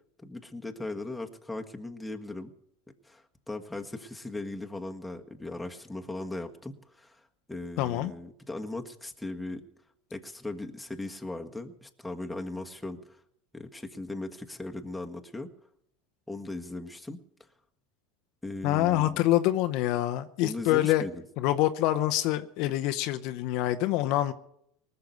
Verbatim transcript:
Tabii bütün detayları artık hakimim diyebilirim. Hatta felsefesiyle ilgili falan da bir araştırma falan da yaptım. Tamam. Ee, bir de Animatrix diye bir ekstra bir serisi vardı. İşte daha böyle animasyon e, bir şekilde Matrix evrenini anlatıyor. Onu da izlemiştim. Ha, Ee, hatırladım onu ya. Onu da İlk izlemiş böyle miydin? robotlar nasıl ele geçirdi dünyayı değil mi? Onu an-